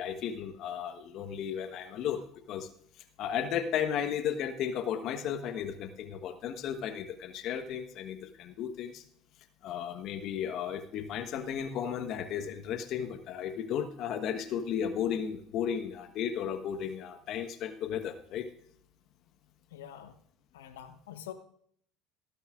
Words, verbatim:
I feel uh, lonely when I am alone because uh, at that time I neither can think about myself, I neither can think about themselves, I neither can share things, I neither can do things. Uh, maybe uh, if we find something in common that is interesting, but uh, if we don't, uh, that is totally a boring, boring uh, date or a boring uh, time spent together, right? Yeah, and uh, also